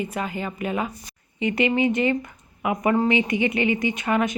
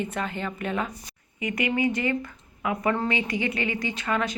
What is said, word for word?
घ्यायचं आहे आपल्याला. इथे मी जे आपण मेथी घेतलेली ती छान अशी